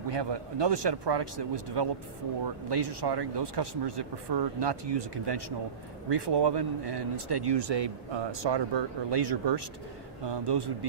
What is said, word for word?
We have a, another set of products that was developed for laser soldering, those customers that prefer not to use a conventional reflow oven and instead use a uh, solder bur- or laser burst. Uh, those would be